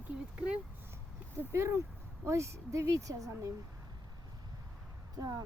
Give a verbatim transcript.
Відкрив. Тепер ось дивіться за ним. Так.